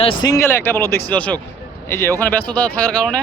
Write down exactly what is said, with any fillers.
single একটা বলদ দেখছি দর্শক, এই যে ওখানে ব্যস্ততা থাকার কারণে